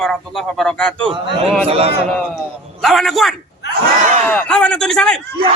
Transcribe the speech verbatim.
warahmatullahi wabarakatuh. Lawan Naguan. Lawan Antoni Salim.